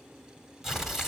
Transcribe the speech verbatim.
(no speech)